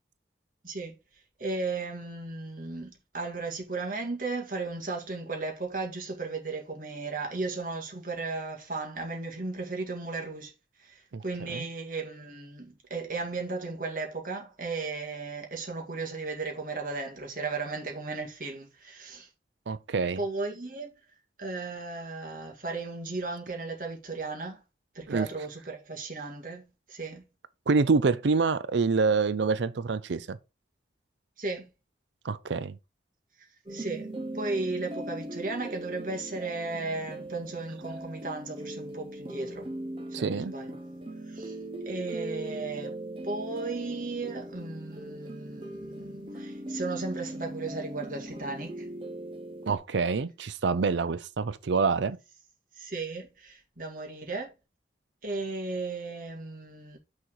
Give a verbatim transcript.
Sì, ehm, allora sicuramente farei un salto in quell'epoca giusto per vedere com'era. Io sono super eh, fan, a me il mio film preferito è Moulin Rouge, Ok. quindi ehm, è, è ambientato in quell'epoca e, e sono curiosa di vedere com'era da dentro, se era veramente come nel film. Ok. Poi eh, farei un giro anche nell'età vittoriana, perché la Mm. trovo super affascinante. Sì, Quindi tu per prima il, il Novecento francese. sì. Ok. Sì, poi l'epoca vittoriana che dovrebbe essere, penso, in concomitanza, forse un po' più dietro, se non mi Sì. sbaglio. E poi mm, sono sempre stata curiosa riguardo al Titanic. Ok. Ci sta, bella questa particolare. Sì, da morire. E, mm,